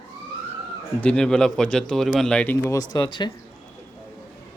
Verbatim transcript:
দিনের বেলা পর্যাপ্ত পরিমাণ লাইটিং ব্যবস্থা আছে।